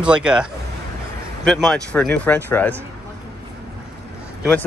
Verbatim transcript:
Seems like a bit much for new French fries. You went to